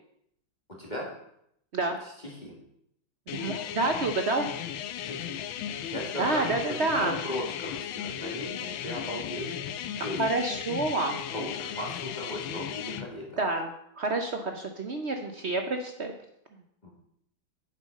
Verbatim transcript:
У тебя? Да. Стихи. Мгм. Да, ты угадал? Я тебя Да, да-да-да. познакомлю с неброском стихотворением, ты обалдеешь. А, хорошо. Получишь массу удовольствия от великолепия. Да, хорошо, хорошо, ты не нервничай, я прочитаю, прочитаю. М.